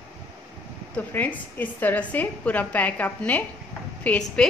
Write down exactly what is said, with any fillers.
तो फ्रेंड्स इस तरह से पूरा पैक आपने फेस पे